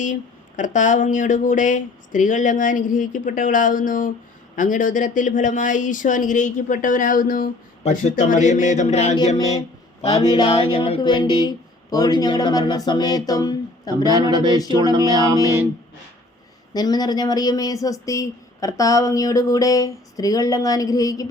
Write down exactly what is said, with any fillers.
കർത്താവ് അങ്ങയുടെ കൂടെ സ്ത്രീകളിൽ അങ്ങ് അനുഗ്രഹിക്കപ്പെട്ടവളാകുന്നു. അങ്ങയുടെ ഉദരത്തിൽ ഫലമായി ഈശോ അനുഗ്രഹിക്കപ്പെട്ടവനാകുന്നു. പരിശുദ്ധ മറിയമേ തമ്പുരാന്റെ അമ്മേ, പാപികളായ ഞങ്ങൾക്ക് വേണ്ടി ഇപ്പോഴും ഞങ്ങളുടെ മരണസമയത്തും തമ്പുരാനോട് അപേക്ഷിച്ചുകൊള്ളണമേ. ആമേൻ. നന്മ നിറഞ്ഞ മറിയമേ സ്വസ്തി, കർത്താവ് അങ്ങയോട് കൂടെ സ്ത്രീകളിൽ അങ്ങ് അനുഗ്രഹിക്കപ്പെട്ട